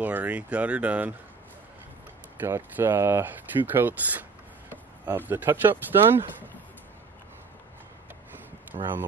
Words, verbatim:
Lori got her done. Got uh, two coats of the touch-ups done around the